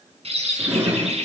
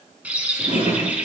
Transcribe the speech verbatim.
(no speech)